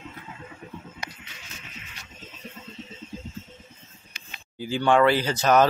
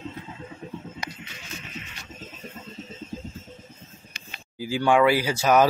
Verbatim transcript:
Didi Marai Hajar